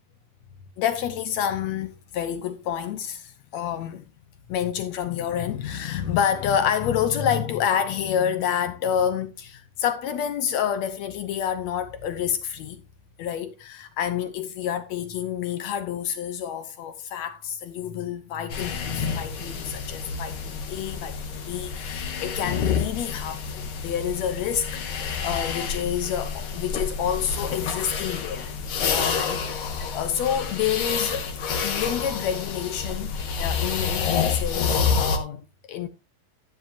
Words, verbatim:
Definitely some very good points um, mentioned from your end. But uh, I would also like to add here that um, supplements uh, definitely they are not risk free, right? I mean, if we are taking mega doses of uh, fat soluble vitamins, vitamins such as vitamin A, vitamin D, it can be really harmful. There is a risk uh, which is uh, which is also existing there. Right? Uh, so there is limited regulation uh, in many places um, in